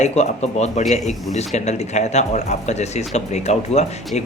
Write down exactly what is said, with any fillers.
को आपका बहुत बढ़िया एक बुलिश कैंडल दिखाया था और आपका जैसे इसका ब्रेकआउट हुआ एक